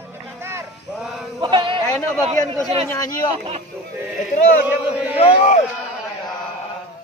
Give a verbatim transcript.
Enak bagian gue suruh nyanyi, Wak. Terus, ya terus.